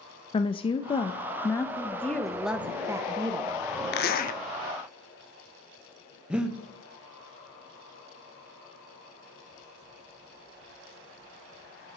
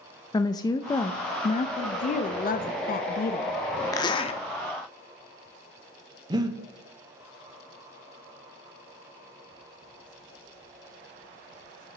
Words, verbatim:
From his youth up, Matthew dearly loves a fat beetle.